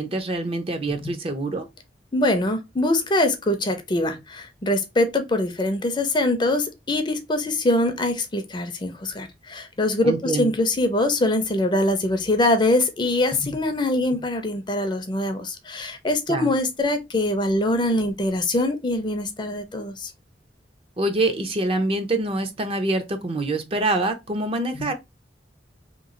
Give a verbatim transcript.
¿Sientes realmente abierto y seguro? Bueno, busca escucha activa, respeto por diferentes acentos y disposición a explicar sin juzgar. Los grupos Entiendo. inclusivos suelen celebrar las diversidades y asignan a alguien para orientar a los nuevos. Esto Ya. muestra que valoran la integración y el bienestar de todos. Oye, y si el ambiente no es tan abierto como yo esperaba, ¿cómo manejar?